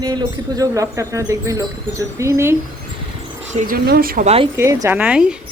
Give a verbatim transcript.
লক্ষ্মী পুজো ব্লগটা আপনারা দেখবেন লক্ষ্মী পুজোর দিনে, সেই জন্য সবাইকে জানাই